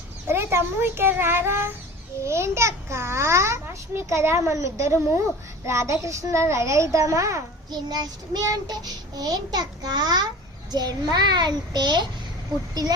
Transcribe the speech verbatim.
అరే తమ్ము ఇక్కడ రారా. ఏంటక్క? అష్టమి కదా, మనమిద్దరము రాధాకృష్ణ రెడీ అయిద్దామా? చిన్నాష్టమి అంటే ఏంటక్క? జన్మ అంటే పుట్టిన